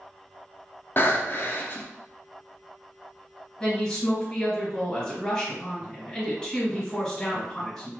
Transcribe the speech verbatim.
Then he smoked the other bull as it rushed upon him, and it too he forced down upon its